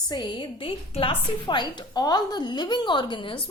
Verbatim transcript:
say they classified all the living organisms